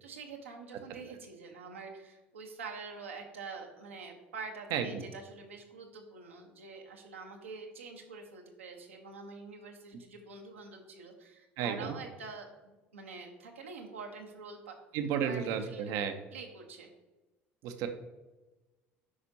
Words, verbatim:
তো সেক্ষেত্রে আমি যখন দেখেছি যে না আমার ওই স্যারেরও একটা মানে পার্ট আছে একদম। যেটা আসলে বেশ গুরুত্বপূর্ণ যে আসলে আমাকে চেঞ্জ করে ফেলতে পেরেছে এবং আমার ইউনিভার্সিটিতে যে বন্ধু-বান্ধব ছিল তারাও একদম। একটা মানে থাকে না ইম্পোর্টেন্ট রোল পা ইম্পোর্টেন্ট পার্ট একটা আছে। অ্যাকচুয়ালি হ্যাঁ, প্লে করছে। বুঝতে